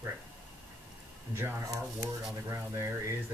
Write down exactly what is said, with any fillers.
Right. John, our word on the ground there is that